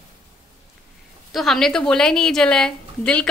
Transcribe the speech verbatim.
तो हमने तो बोला ही नहीं जला है, दिल